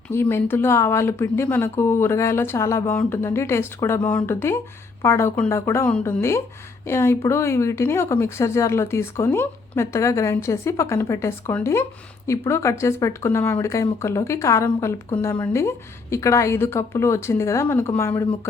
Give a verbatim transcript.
ఈ మెంతులు ఆవాలు పిండి మనకు ఊరగాయలో చాలా బాగుంటుందండి, టేస్ట్ కూడా బాగుంటుంది, పాడవకుండా కూడా ఉంటుంది. ఇప్పుడు వీటిని ఒక మిక్సర్ జార్లో తీసుకొని మెత్తగా గ్రైండ్ చేసి పక్కన పెట్టేసుకోండి. ఇప్పుడు కట్ చేసి పెట్టుకున్న మామిడికాయ ముక్కల్లోకి కారం కలుపుకుందామండి. ఇక్కడ ఐదు కప్పులు వచ్చింది కదా మనకు మామిడి ముక్క